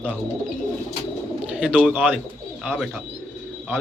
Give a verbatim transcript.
ਦਾ ਹੋਊ। ਇਹ ਦੋ ਆ ਦੇਖੋ ਆ ਬੈਠਾ